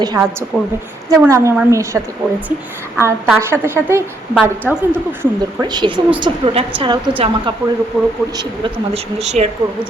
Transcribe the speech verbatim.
সাহায্য করবে, যেমন আমি আমার মেয়ের সাথে করেছি। আর তার সাথে সাথে বাড়িটাও কিন্তু খুব সুন্দর করে সেই সমস্ত প্রোডাক্ট ছাড়াও তো জামা কাপড়ের উপরও করি, সেগুলো তোমাদের সঙ্গে শেয়ার করবো।